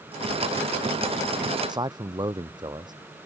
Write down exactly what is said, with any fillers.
Aside from loathing Phyllis